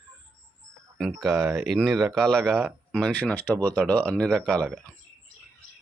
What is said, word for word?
ఇంకా ఎన్ని రకాలుగా మనిషి నష్టపోతాడో అన్ని రకాలుగా